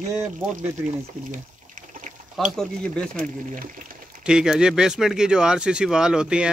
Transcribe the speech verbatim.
ये बहुत बेहतरीन है इसके लिए, खासतौर की ये बेसमेंट के लिए। ठीक है, ये बेसमेंट की जो आरसीसी वाल होती हैं